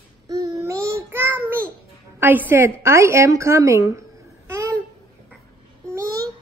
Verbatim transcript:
Me coming. I said, I am coming.